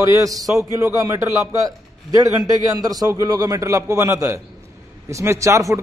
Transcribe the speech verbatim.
और ये सौ किलो का मटेरियल आपका डेढ़ घंटे के अंदर सौ किलो का मटेरियल आपको बनाता है। इसमें चार फुट